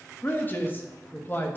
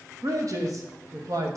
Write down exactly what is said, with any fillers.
"Fridges," replied